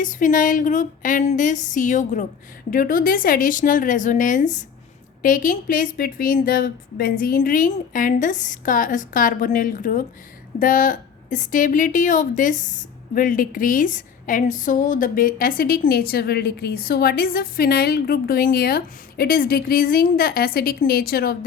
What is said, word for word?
this phenyl group and this C O group. Due to this additional resonance taking place between the benzene ring and the car carbonyl group, the stability of this will decrease, and so the acidic nature will decrease. So what is the phenyl group doing here? It is decreasing the acidic nature of